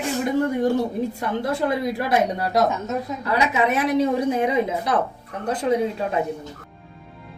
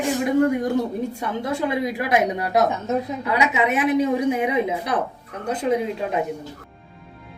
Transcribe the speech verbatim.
ഇവിടുന്ന് തീർന്നു. ഇനി സന്തോഷമുള്ളൊരു വീട്ടിലോട്ടായിരുന്നു കേട്ടോ. അവിടെ കരയാൻ ഇനി ഒരു നേരം ഇല്ല കേട്ടോ. സന്തോഷമുള്ളൊരു വീട്ടിലോട്ടാ ചെന്നത്.